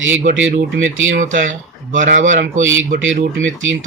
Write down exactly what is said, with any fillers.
एक बटे रूट में तीन होता है, बराबर हमको एक बटे रूट में तीन